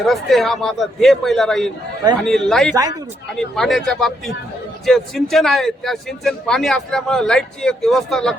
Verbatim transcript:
रस्ते हा माझा ध्येय पहिला राहील आणि लाईट आणि पाण्याच्या बाबतीत जे सिंचन आहे त्या सिंचन पाणी असल्यामुळे लाईटची एक व्यवस्था